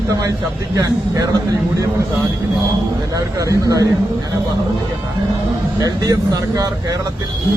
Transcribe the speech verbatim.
ശക്തമായി ശബ്ദിക്കാൻ കേരളത്തിൽ U D എഫിന് സാധിക്കുന്നില്ല. എല്ലാവർക്കും അറിയുന്ന കാര്യം ഞാൻ അപ്പോൾ ആവർത്തിക്കേണ്ട. എൽ ഡി എഫ് സർക്കാർ കേരളത്തിൽ